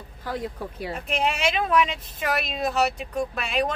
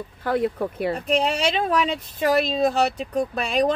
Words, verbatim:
How you cook here? Okay, I don't want to show you how to cook, but I want